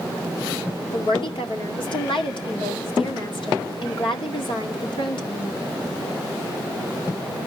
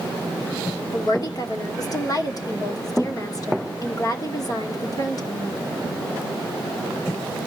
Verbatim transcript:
The worthy governor was delighted to convey his dear master, and gladly resigned the throne to him.